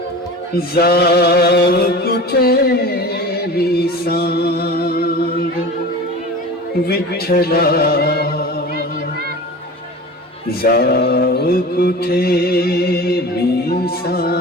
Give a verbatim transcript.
जाग कुठेली सांग विठ्ठला, जाग कुठे मी सांग.